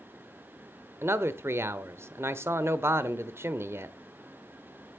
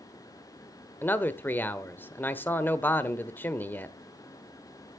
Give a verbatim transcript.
Another three hours, and I saw no bottom to the chimney yet.